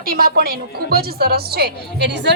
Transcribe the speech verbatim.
ટીમાં પણ એનું ખૂબ જ સરસ છે એ રિઝલ્ટ